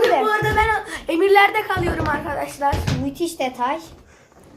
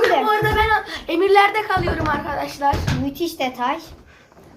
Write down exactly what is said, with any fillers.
Bu arada ben Emirler'de kalıyorum arkadaşlar. Müthiş detay.